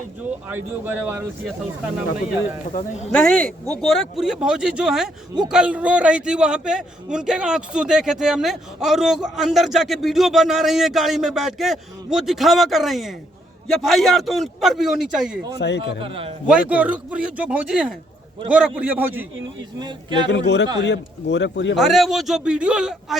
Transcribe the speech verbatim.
जो आईडियो गोरे वाराणसी है उसका नाम नहीं है, पता नहीं नहीं वो गोरखपुरी भौजी जो है वो कल रो रही थी वहाँ पे, उनके आंसू देखे थे हमने, और वो अंदर जाके वीडियो बना रही है गाड़ी में बैठ के, वो दिखावा कर रही हैं। एफ आई आर तो उन पर भी होनी चाहिए। सही कर रहे हैं, वही गोरखपुरी जो भौजी हैं, गोरखपुरी भौजी। इसमें लेकिन गोरखपुरी गोरखपुरी अरे वो जो वीडियो